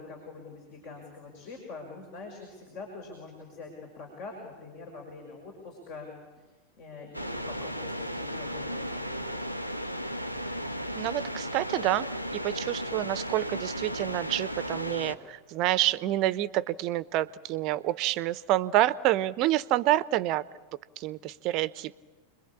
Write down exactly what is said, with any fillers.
какого-нибудь гигантского джипа, ну, знаешь, их всегда тоже можно взять на прокат, например, во время отпуска, э, и попробовать какие-то новые. Ну вот, кстати, да, и почувствую, насколько действительно джип это мне, знаешь, не навито какими-то такими общими стандартами. Ну, не стандартами, а как бы какими-то стереотипами.